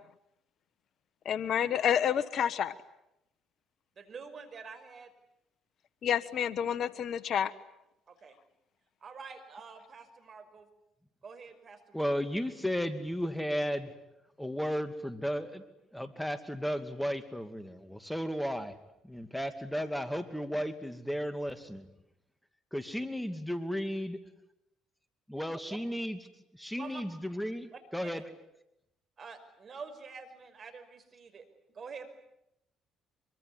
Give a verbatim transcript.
It might. It was Cash App. The new one that I had. Yes, ma'am. The one that's in the chat. Okay. All right, uh, Pastor Marco. Go ahead, Pastor. Well, you said you had a word for Doug, uh, Pastor Doug's wife over there. Well, so do I. And Pastor Doug, I hope your wife is there and listening, because she needs to read. Well, she needs she needs to read. Go ahead. Uh, no, Jasmine, I didn't receive it. Go ahead.